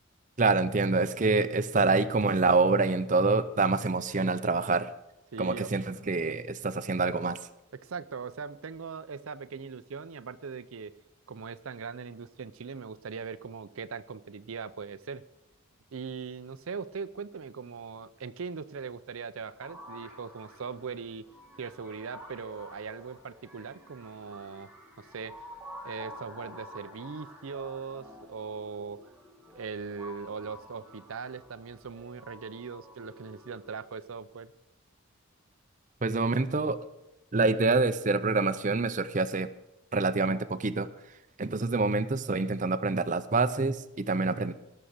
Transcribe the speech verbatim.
Claro, entiendo. Es que estar ahí como en la obra y en todo da más emoción al trabajar. Como Sí, que sientes que estás haciendo algo más. exacto, o sea, tengo esa pequeña ilusión y aparte de que como es tan grande la industria en Chile, me gustaría ver como qué tan competitiva puede ser. Y no sé, usted cuénteme como en qué industria le gustaría trabajar. Dijo como software y ciberseguridad, pero ¿hay algo en particular como, no sé, eh, software de servicios o, el, o los hospitales también son muy requeridos, que los que necesitan trabajo de software? Pues de momento la idea de estudiar programación me surgió hace relativamente poquito. Entonces de momento estoy intentando aprender las bases y también aprender.